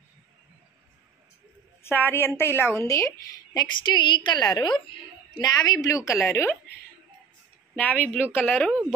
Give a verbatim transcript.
Sorry అంతా ఇలా ఉంది. నెక్స్ట్ ఈ colour navy blue colour navy blue colour